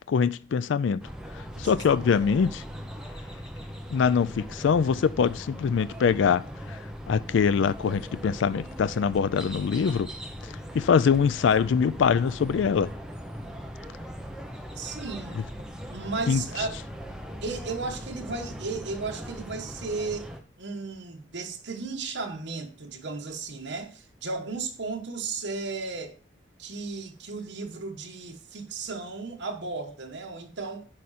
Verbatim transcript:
corrente de pensamento. Só que, obviamente, na não ficção, você pode simplesmente pegar aquela corrente de pensamento que está sendo abordada no livro e fazer um ensaio de mil páginas sobre ela. Sim, mas a, eu acho que ele vai, eu acho que ele vai ser um destrinchamento, digamos assim, né, de alguns pontos é, que, que o livro de ficção aborda, né, ou então